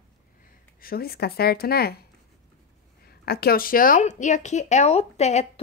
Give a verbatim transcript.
Deixa eu riscar certo, né? Aqui é o chão e aqui é o teto.